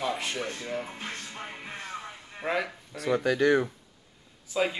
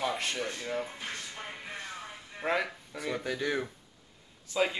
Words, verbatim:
talk shit, you know? Right? That's I mean, what they do. It's like